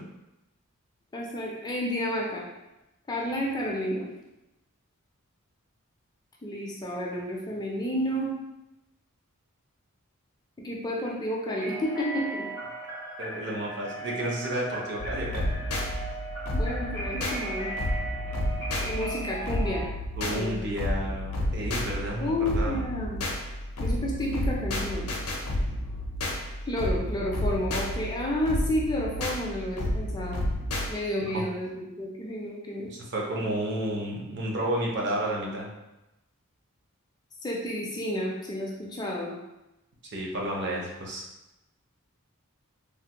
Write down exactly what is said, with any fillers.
En Dinamarca. Carla en Carolina. Listo, a ver, nombre femenino. Equipo Deportivo Cali. Es lo más fácil. ¿De qué no se sirve Deportivo Cali? Bueno, pero hay como música cumbia. Cumbia. Ey, ¿verdad? ¿Verdad? Eso que es típica canción. Cloro, cloroformo. Okay. Ah, sí, cloroformo, me lo había pensado. Medio bien. Eso fue como un, un robo de mi palabra a la mitad. Cetiricina, si lo he escuchado. Sí, Pablo habla de eso, pues.